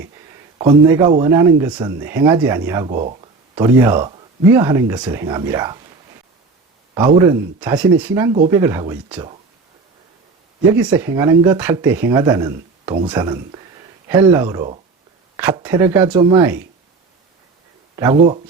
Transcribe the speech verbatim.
곧 내가 원하는 것은 행하지 아니하고 도리어 미워하는 것을 행함이라. 바울은 자신의 신앙 고백을 하고 있죠. 여기서 행하는 것 할 때 행하다는 동사는 헬라어로 카테르가조마이 라고